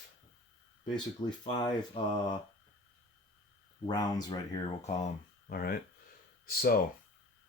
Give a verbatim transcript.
basically five uh, rounds right here, we'll call them. All right. So